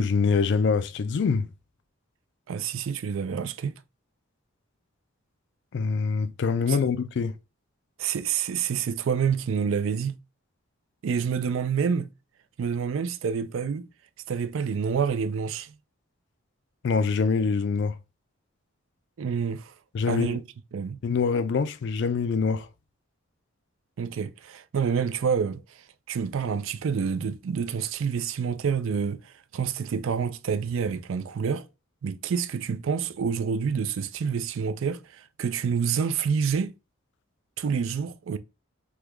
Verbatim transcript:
Je n'ai jamais racheté de Zoom. Ah si, si, tu les avais rachetés. Hum, permets-moi d'en douter. C'est c'est- c'est- c'est toi-même qui nous l'avais dit. Et je me demande même, je me demande même si t'avais pas eu, si t'avais pas les noirs et les blanches. Non, j'ai jamais eu les zooms noirs. Hmm, à J'avais vérifier quand même. les noirs et blanches, mais j'ai jamais eu les noirs. Ok. Non mais même, tu vois, euh, tu me parles un petit peu de, de, de ton style vestimentaire de quand c'était tes parents qui t'habillaient avec plein de couleurs. Mais qu'est-ce que tu penses aujourd'hui de ce style vestimentaire que tu nous infligeais tous les jours? Oui.